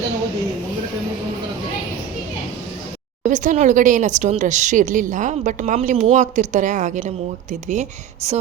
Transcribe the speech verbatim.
ದೇವಸ್ಥಾನ ಒಳಗಡೆ ಏನು ಅಷ್ಟೊಂದು ರಶ್ ಇರಲಿಲ್ಲ, ಬಟ್ ಮಾಮೂಲಿ ಮೂವ್ ಆಗ್ತಿರ್ತಾರೆ, ಹಾಗೇನೆ ಮೂವ್ ಆಗ್ತಿದ್ವಿ. ಸೊ